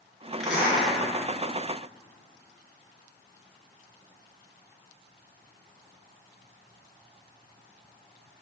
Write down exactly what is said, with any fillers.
(no speech)